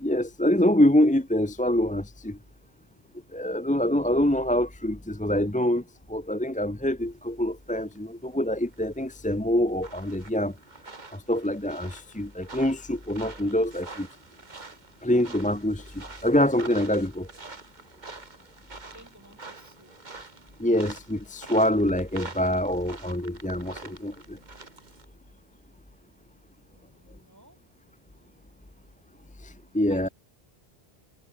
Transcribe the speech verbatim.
Yes, at least some people even eat uh, swallow and stew. Uh, I don't, I don't, I don't know how true it is because I don't. But I think I've heard it a couple of times. You know, people that eat, I think, semo or pounded yam and stuff like that and stew, like no soup or nothing, just like with plain tomato stew. Have you had something like that before? Yes, with swallow like a bar or pounded yam or something like that. Yeah,